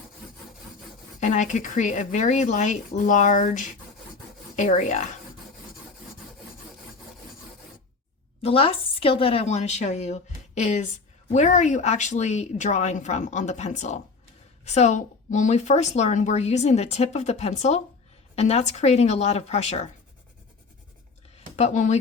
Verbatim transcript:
and I could create a very light, large area. The last skill that I want to show you is where are you actually drawing from on the pencil? So when we first learn, we're using the tip of the pencil, and that's creating a lot of pressure. But when we